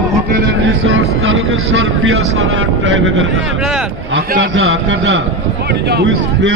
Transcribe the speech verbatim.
হোটেলের রিসোর্ট তারকেশ্বর পিয়াসার ড্রাইভের আপনারা আপনারা